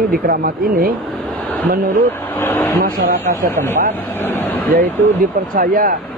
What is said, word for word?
Di keramat ini, menurut masyarakat setempat, yaitu dipercaya